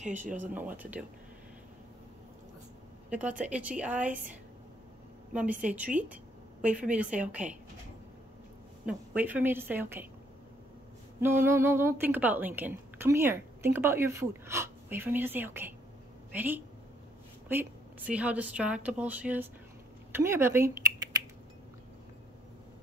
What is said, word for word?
Okay, she doesn't know what to do. Look, lots of itchy eyes. Mommy say treat. Wait for me to say okay. No, wait for me to say okay. No, no, no, don't think about Lincoln. Come here. Think about your food. Wait for me to say okay. Ready? Wait. See how distractible she is? Come here, baby.